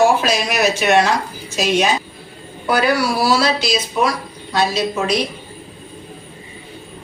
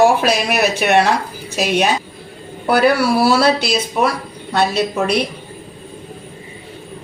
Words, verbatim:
Law ഫ്ലെയിമിൽ വെച്ച് വേണം ചെയ്യാൻ. ഒരു മൂന്ന് ടീസ്പൂൺ മല്ലിപ്പൊടി,